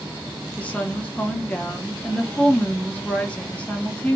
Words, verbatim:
The sun was going down and the full moon was rising simultaneously.